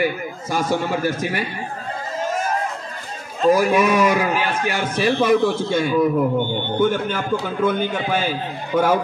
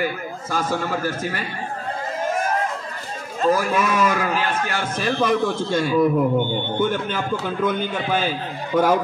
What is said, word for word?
सात सौ number Jersey में और, और यार सेल्फ आउट हो चुके हैं। खुद अपने आप को कंट्रोल नहीं कर पाए और आउट